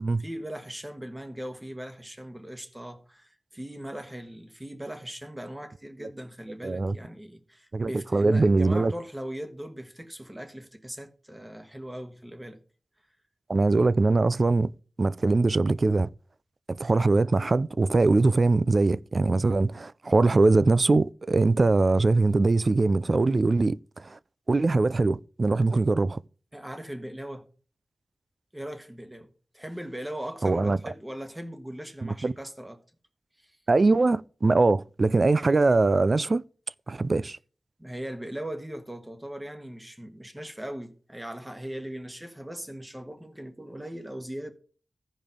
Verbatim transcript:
مم. في بلح الشام بالمانجا، وفي بلح الشام بالقشطة، في ملح ال... في بلح الشام بأنواع كتير جدا، خلي بالك آه، يعني. شكلك بيفت... الحلويات بالنسبة الجماعة لك. بتوع الحلويات دول بيفتكسوا في الأكل افتكاسات آه، حلوة أوي، خلي بالك. انا عايز اقول لك ان انا اصلا ما اتكلمتش قبل كده في حوار الحلويات مع حد وفا ولقيته فاهم زيك. يعني مثلا حوار الحلويات ذات نفسه، انت شايفك انت دايس فيه جامد، فقول لي قول لي قول لي حلويات حلوه ان الواحد ممكن يجربها. عارف البقلاوة؟ إيه رأيك في البقلاوة؟ تحب البقلاوة أكتر، هو ولا انا تحب ولا تحب الجلاش اللي محشي بحب، كاستر أكتر؟ ايوه ما اه لكن اي حاجه ناشفه ما بحبهاش. ما هي البقلاوة دي تعت- تعتبر يعني مش مش ناشفة قوي، هي على حق، هي اللي بينشفها بس إن الشربات ممكن يكون قليل أو زيادة.